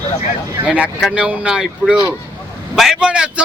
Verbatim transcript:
నేను అక్కడనే ఉన్నా ఇప్పుడు భయపడేస్తా.